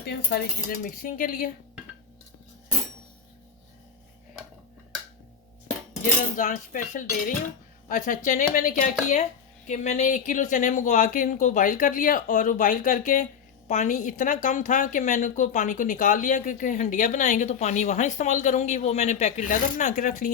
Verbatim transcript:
सारी चीज़ें मिक्सिंग के लिए। ये रमज़ान स्पेशल दे रही हूँ। अच्छा, चने मैंने क्या किया है कि मैंने एक किलो चने मंगवा के इनको बॉईल कर लिया, और बॉईल करके पानी इतना कम था कि मैंने को पानी को निकाल लिया, क्योंकि हंडिया बनाएंगे तो पानी वहाँ इस्तेमाल करूँगी। वो मैंने पैकेट ज़्यादा बना के रख लिया।